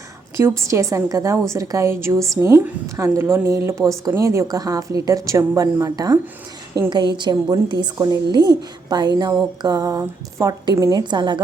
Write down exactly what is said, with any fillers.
Cubes చేశాను కదా ఉసిరికాయ జ్యూస్ని, అందులో నీళ్లు పోసుకొని, ఇది ఒక హాఫ్ లీటర్ చెంబు అనమాట. ఇంకా ఈ చెంబుని తీసుకొని వెళ్ళి పైన ఒక ఫార్టీ మినిట్స్ అలాగా